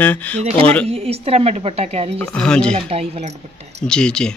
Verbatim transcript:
और इस तरह मैं दुपट्टा कह रही हूँ, हाँ जी, डाई वाला दुपट्टा है। जी जी।